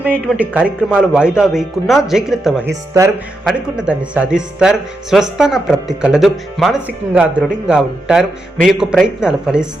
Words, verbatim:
ముఖ్యమైనటువంటి కార్యక్రమాలు వాయిదా వేయకుండా జాగ్రత్త వహిస్తారు. అనుకున్న దాన్ని సాధిస్తారు. స్వస్థాన ప్రాప్తి కలదు. మానసికంగా దృఢంగా ఉంటారు. మీ యొక్క ప్రయత్నాలు ఫలిస్తాయి.